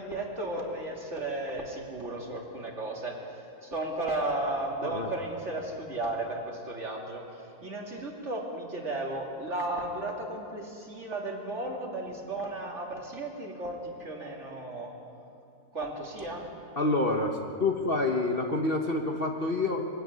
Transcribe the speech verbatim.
diretto vorrei essere sicuro su alcune cose. Sto ancora, devo ancora iniziare a studiare per questo viaggio. Innanzitutto mi chiedevo, la durata complessiva del volo da Lisbona a Brasile ti ricordi più o meno quanto sia? Allora, se tu fai la combinazione che ho fatto io,